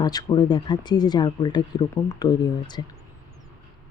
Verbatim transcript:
কাজ করে দেখাচ্ছি যে চারকোলটা কীরকম তৈরি হয়েছে।